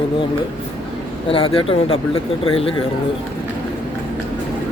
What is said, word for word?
നമ്മൾ ഞാൻ ആദ്യമായിട്ടാണ് ഡബിൾ ഡെക്കർ ട്രെയിനിൽ കയറുന്നത്.